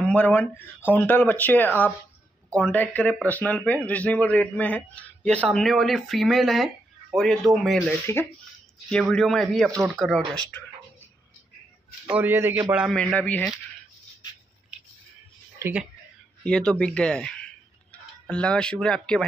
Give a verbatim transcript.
Number one हॉन्टल बच्चे आप contact करें पर्सनल पे, रिजनेबल रेट में है। ये सामने वाली फीमेल है और ये दो मेल है, ठीक है। ये वीडियो मैं अभी अपलोड कर रहा हूँ जस्ट। और ये देखिए बड़ा मेंढा भी है, ठीक है। ये तो बिक गया है, अल्लाह का शुक्र है आपके भाई